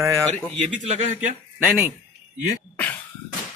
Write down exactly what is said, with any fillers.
है आपको? ये भी तो लगा है क्या? नहीं नहीं, ये